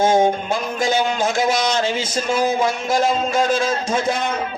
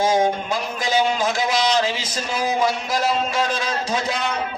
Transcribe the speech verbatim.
ओम मंगलम भगवान विष्णु मंगलम गरुड़ध्वज।